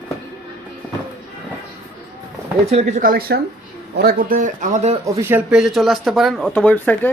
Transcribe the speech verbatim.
এই ছিল কিছু কালেকশন। অর্ডার করতে আমাদের অফিসিয়াল পেজে চলে আসতে পারেন অথবা ওয়েবসাইটে।